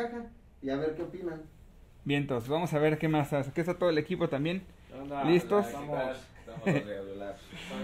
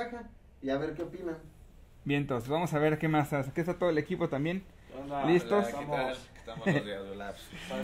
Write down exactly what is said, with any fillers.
y a ver qué opinan. Bien, entonces vamos a ver qué más hace. Aquí está todo el equipo también. No, listos. Estamos, estamos